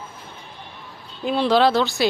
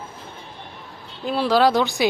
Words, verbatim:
এমন ধরা ধরছে।